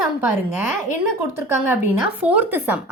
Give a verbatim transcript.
some பாருங்க என்ன கொடுத்துருக்காங்க அப்படின்னா ஃபோர்த்து சம்